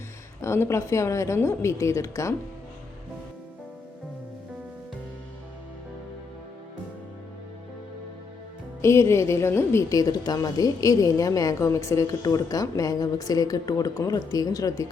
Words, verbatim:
ഒന്ന് ഫ്ലഫി ആവണ വരെ ഒന്ന് ബീറ്റ് ചെയ്തെടുക്കാം. ഈ ഒരു രീതിയിലൊന്ന് ബീറ്റ് ചെയ്തെടുത്താൽ മതി. ഇത് കഴിഞ്ഞാൽ മാംഗോ മിക്സിലേക്ക് ഇട്ട് കൊടുക്കാം. മാംഗോ മിക്സിലേക്ക് ഇട്ട് കൊടുക്കുമ്പോൾ പ്രത്യേകം ശ്രദ്ധിക്കുക,